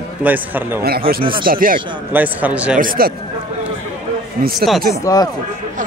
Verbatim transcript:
الله يسخر لهم. ما نعرفوش من السطات ياك. الله يسخر الجميع. السطات من السطات.